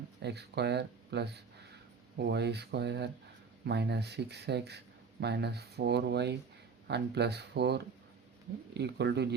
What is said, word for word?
x square plus y square minus six x minus four y and plus four equal to zero.